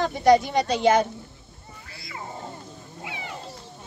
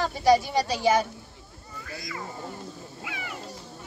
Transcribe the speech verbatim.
पिताजी मैं तैयार हूँ।